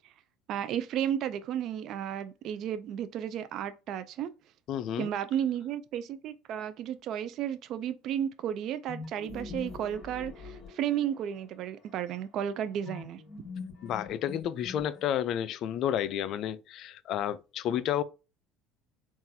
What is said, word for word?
আ এই ফ্রেমটা দেখুন, এই আ এই যে ভেতরে যে আর্টটা আছে, হুম, হুম। কিংবা আপনি নিজের স্পেসিফিক আ কিছু চয়েসের ছবি প্রিন্ট করিয়ে তার চারিপাশে এই কলকার ফ্রেমিং করে নিতে পারি পারবেন কলকার ডিজাইনের। বাহ! এটা কিন্তু ভীষণ একটা মানে সুন্দর আইডিয়া। মানে আ ছবিটাও